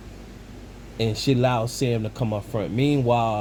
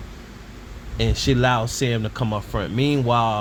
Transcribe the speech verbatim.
and she allowed Sam to come up front. Meanwhile,